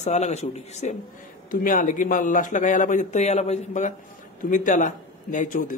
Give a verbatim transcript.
आला का शेवटी सेम तुम्ही आले की मला लास्टला काय यायला पाहिजे तर यायला पाहिजे बघा तुम्ही त्याला न्यायचे होते